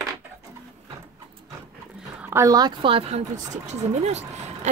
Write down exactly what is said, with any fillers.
I like five hundred stitches a minute.